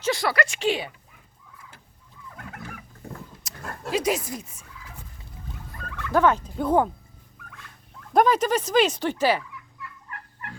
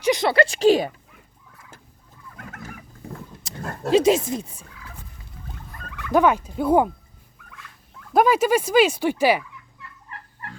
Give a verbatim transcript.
Чи що, качки? Іди звідси. Давайте, бігом. Давайте ви свистуйте.